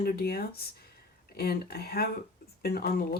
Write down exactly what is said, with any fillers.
Nintendo D S, and I have been on the